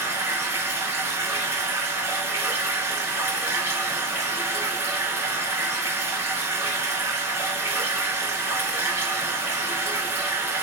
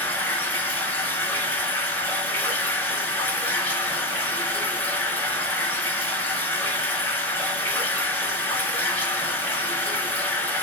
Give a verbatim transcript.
(no speech)